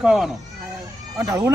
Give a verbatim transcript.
ખાવાનો અને ઢળવું